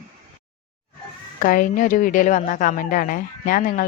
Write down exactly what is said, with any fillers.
കഴിഞ്ഞ ഒരു വീഡിയോയിൽ വന്ന കമൻ്റാണ്, ഞാൻ നിങ്ങൾ